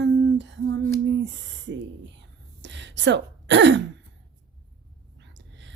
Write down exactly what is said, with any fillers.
And let me see. So